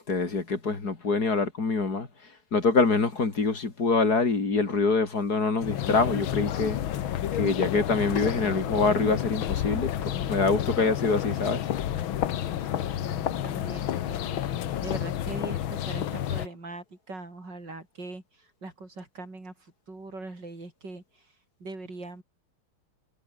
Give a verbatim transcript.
Te decía que pues no pude ni hablar con mi mamá. Noto que al menos contigo sí pude hablar y, y el ruido de fondo no nos distrajo. Yo creí que, que ya que también vives en el mismo barrio iba a ser imposible. Pues me da gusto que haya sido así, ¿sabes? De verdad es que escuchar esta problemática, ojalá que las cosas cambien a futuro, las leyes que deberían